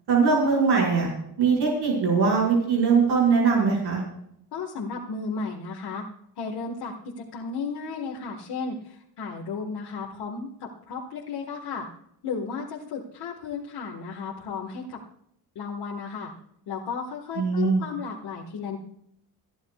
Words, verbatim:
สำหรับมือใหม่อะมีเทคนิคหรือว่าวิธีเริ่มต้นแนะนำไหมคะก็สำหรับมือใหม่นะคะให้เริ่มจากกิจกรรมง่ายๆเลยค่ะเช่นถ่ายรูปนะคะพร้อมกับพร็อพเล็กๆอะค่ะหรือว่าจะฝึกท่าพื้นฐานนะคะพร้อมให้กับรางวัลนะคะแล้วก็ค่อยอืๆเพิ่มความมหลากหลายทีละ